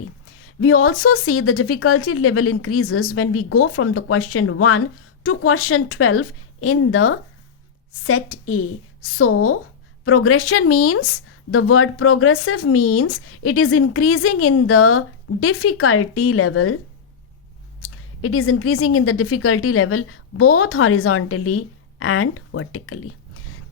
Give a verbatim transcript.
We also see the difficulty level increases when we go from the question one to question twelve in the set A. So, progression means, the word progressive means it is increasing in the difficulty level. It is increasing in the difficulty level both horizontally and vertically.